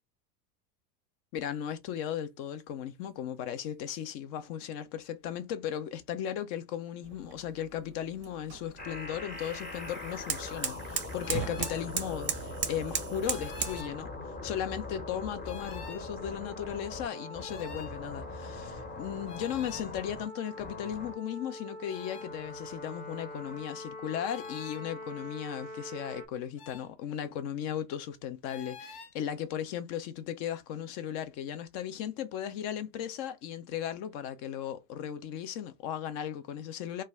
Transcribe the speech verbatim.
Mira, no he estudiado del todo el comunismo como para decirte sí, sí, va a funcionar perfectamente, pero está claro que el comunismo, o sea, que el capitalismo en su esplendor, en todo su esplendor, no funciona, porque el capitalismo eh, más puro destruye, ¿no? Solamente toma, toma recursos de la naturaleza y no se devuelve nada. Mm, Yo no me sentaría tanto en el capitalismo comunismo, sino que diría que te- necesitamos una economía circular y una economía que sea ecologista, ¿no? Una economía autosustentable, en la que, por ejemplo, si tú te quedas con un celular que ya no está vigente, puedas ir a la empresa y entregarlo para que lo reutilicen o hagan algo con ese celular.